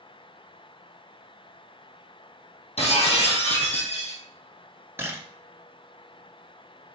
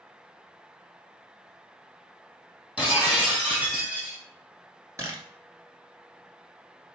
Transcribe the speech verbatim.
(no speech)